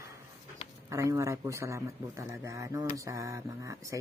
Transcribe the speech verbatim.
Maraming maraming po salamat po talaga ano, sa mga sa